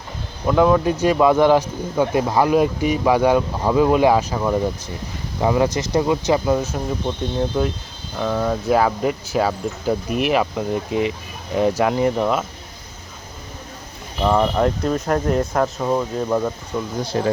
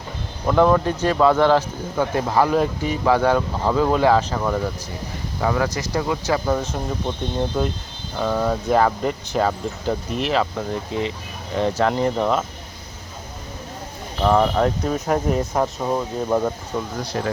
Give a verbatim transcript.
মোটামুটি যে বাজার আসতেছে তাতে ভালো একটি বাজার হবে বলে আশা করা যাচ্ছে। তো আমরা চেষ্টা করছি আপনাদের সঙ্গে প্রতিনিয়তই যে আপডেট সে আপডেটটা দিয়ে আপনাদেরকে জানিয়ে দেওয়া। আর আরেকটি বিষয় যে এসআর সহ যে বাজারটা চলতেছে সেটা